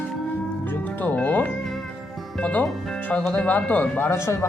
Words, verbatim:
যুক্ত কত ছয় কত বাহাত্তর, বারো ছয়